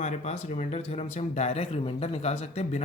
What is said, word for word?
हमारे पास remainder theorem से हम डायरेक्ट रिमाइंडर निकाल सकते हैं बिना